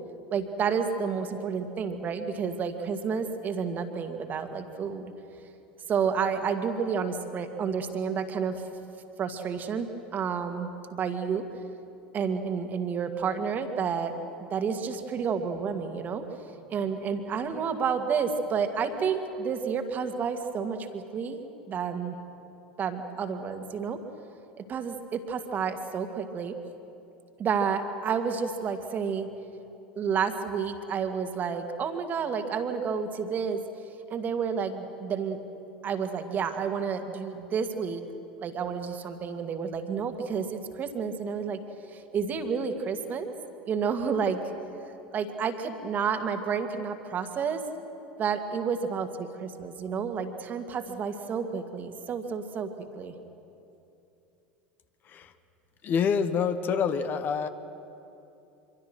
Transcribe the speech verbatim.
Like, that is the most important thing, right? Because, like, Christmas isn't nothing without, like, food. So I, I do really understand that kind of frustration um, by you and, and, and your partner, that that is just pretty overwhelming, you know? And, and I don't know about this, but I think this year passed by so much quickly than, than other ones, you know? It passes, it passed by so quickly that I was just like saying, last week I was like, oh my God, like I want to go to this. And they were like, then I was like, yeah, I want to do this week. Like I want to do something. And they were like, no, because it's Christmas. And I was like, is it really Christmas? You know, like, like I could not, my brain could not process that it was about to be Christmas, you know, like time passes by so quickly, so, so, so quickly. Yes, no, totally. I, I